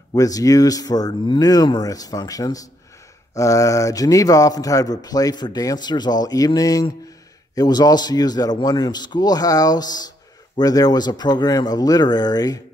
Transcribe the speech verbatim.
was used for numerous functions. Uh, Geneva oftentimes would play for dancers all evening. It was also used at a one-room schoolhouse where there was a program of literary